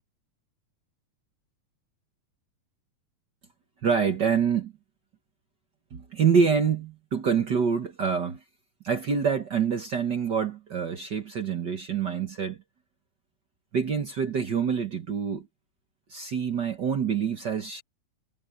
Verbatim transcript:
Right. And in the end, to conclude, uh, I feel that understanding what uh, shapes a generation mindset begins with the humility to see my own beliefs as